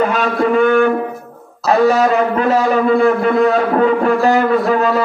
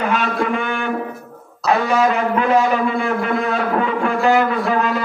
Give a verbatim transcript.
আল্লাহ রাব্বুল আলামিনের দুনিয়ার পুরো প্রকাশ